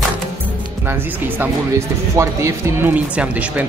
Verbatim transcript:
N-am zis că Istanbulul este foarte ieftin, nu mințeam, deci pentru